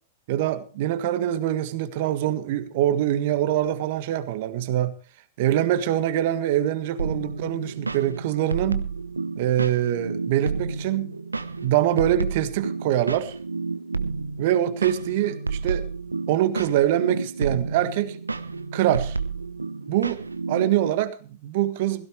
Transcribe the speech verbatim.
Ya da yine Karadeniz bölgesinde Trabzon, Ü- Ordu, Ünye oralarda falan şey yaparlar. Mesela evlenme çağına gelen ve evlenecek olduklarını düşündükleri kızlarının eee, belirtmek için dama böyle bir testi koyarlar. Ve o testiyi işte onu kızla evlenmek isteyen erkek kırar. Bu aleni olarak bu kız